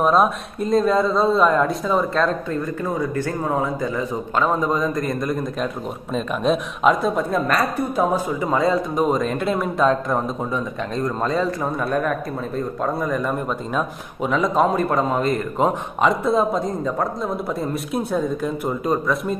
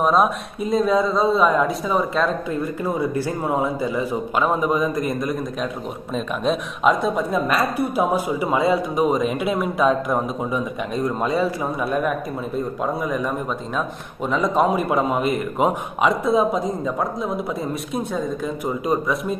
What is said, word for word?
வரா இல்லை வேறு ஏதாவது அடிஷ்னலாக ஒரு கேரக்டர் இவருக்குன்னு ஒரு டிசைன் பண்ணுவாங்கன்னு தெரியல. ஸோ படம் வந்தபோது தான் தெரியும் எந்தளவுக்கு இந்த கேரக்டருக்கு ஒர்க் பண்ணியிருக்காங்க. அடுத்து பார்த்தீங்கன்னா மேத்யூ தாமஸ் சொல்லிட்டு மலையாளத்தில் வந்து ஒரு என்டர்டைன்மெண்ட் ஆக்டரை வந்து கொண்டு வந்திருக்காங்க. இவர் மலையாளத்தில் வந்து நல்லாவே ஆக்டிங் பண்ணி போய் இவர் படங்கள் எல்லாமே பார்த்தீங்கன்னா ஒரு நல்ல காமெடி படமாகவே இருக்கும். அடுத்ததாக பார்த்தீங்கன்னா இந்த படத்தில் வந்து பார்த்தீங்கன்னா மிஸ்கின் சார் இருக்குன்னு சொல்லிட்டு ஒரு ப்ரெஸ் மீட்